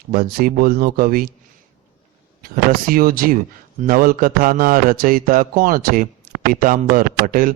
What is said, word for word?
બંસી બોલનો કવિ. રસિયો જીવ નવલકથાના રચયિતા કોણ છે? પીતાંબર પટેલ.